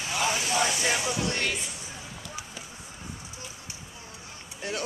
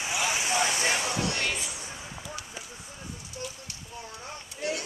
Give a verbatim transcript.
Tampa Police.